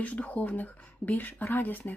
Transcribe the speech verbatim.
більш духовних, більш радісних.